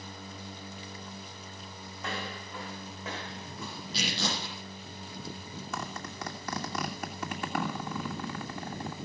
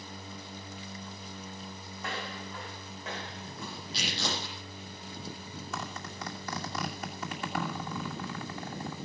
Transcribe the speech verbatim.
(no speech)